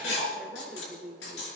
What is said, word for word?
Right, exactly.